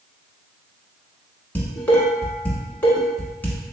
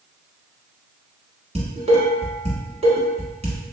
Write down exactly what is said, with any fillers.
(no speech)